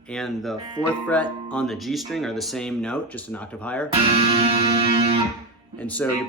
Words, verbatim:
and the fourth fret on the G string are the same note, just an octave higher. And so you're